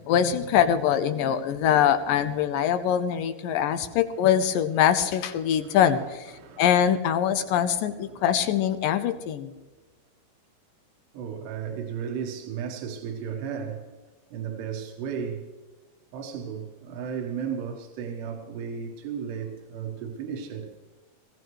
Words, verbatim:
was incredible. You know, the unreliable narrator aspect was so masterfully done, and I was constantly questioning everything. Oh, uh, it really messes with your head in the best way possible. I remember staying up way too late uh, to finish it.